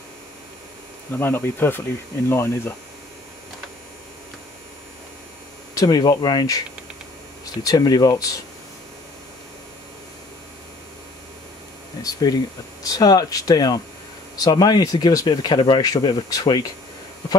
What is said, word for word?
They may not be perfectly in line either. two millivolt range. Let's do ten millivolts. It's speeding a touch down. So I may need to give us a bit of a calibration or a bit of a tweak.